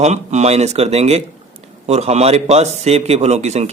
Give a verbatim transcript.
हम माइनस कर देंगे और हमारे पास सेब के फलों की संख्या